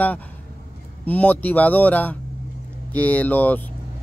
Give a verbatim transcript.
motivadora que los